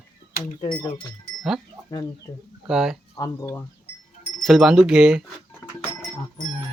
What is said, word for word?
नंतर जाऊ काय हा नंतर काय आंबोवा चल बांधू घे आपण